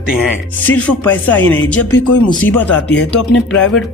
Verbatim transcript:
हैं। सिर्फ पैसा ही नहीं, जब भी कोई मुसीबत आती है तो अपने प्राइवेट